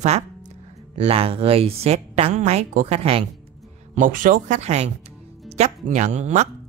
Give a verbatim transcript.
pháp là reset trắng máy của khách hàng. Một số khách hàng chấp nhận mất